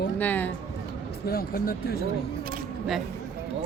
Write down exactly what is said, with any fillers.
네. 그냥 건너뛰어서. 네.